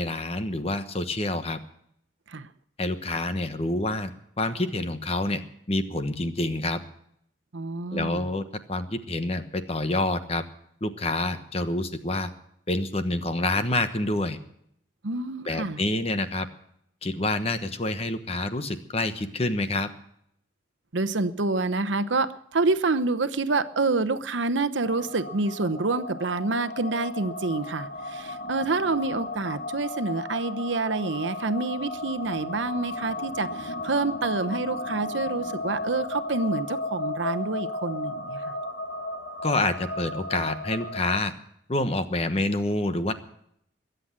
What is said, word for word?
ร้านหรือว่าโซเชียลครับค่ะให้ลูกค้าเนี่ยรู้ว่าความคิดเห็นของเขาเนี่ยมีผลจริงๆครับอ๋อแล้วถ้าความคิดเห็นน่ะไปต่อยอดครับลูกค้าจะรู้สึกว่าเป็นส่วนหนึ่งของร้านมากขึ้นด้วยอ๋อแบบค่ะ นี้เนี่ยนะครับคิดว่าน่าจะช่วยให้ลูกค้ารู้สึกใกล้ชิดขึ้นไหมครับ โดยส่วนตัวนะคะก็เท่าที่ฟังดูก็คิดว่าเออลูกค้าน่าจะรู้สึกมีส่วนร่วมกับร้านมากขึ้นได้จริงๆค่ะเออถ้าเรามีโอกาสช่วยเสนอไอเดียอะไรอย่างเงี้ยค่ะมีวิธีไหนบ้างไหมคะที่จะเพิ่มเติมให้ลูกค้าช่วยรู้สึกว่าเออเขาเป็นเหมือนเจ้าของร้านด้วยอีกคนหนึ่งเนี่ยค่ะก็อาจจะเปิดโอกาสให้ลูกค้าร่วมออกแบบเมนูหรือว่า